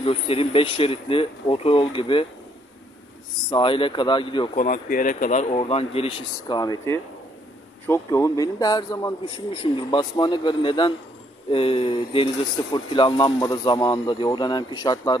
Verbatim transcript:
göstereyim. beş şeritli otoyol gibi sahile kadar gidiyor. Konakpınar'a kadar. Oradan geliş istikameti. Çok yoğun. Benim de her zaman düşünmüşümdür. Basmane Garı neden e, denize sıfır planlanmadı zamanında diye. O dönemki şartlar